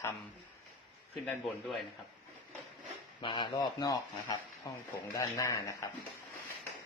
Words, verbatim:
ทำขึ้นด้านบนด้วยนะครับมารอบนอกนะครับห้องโถงด้านหน้านะครับ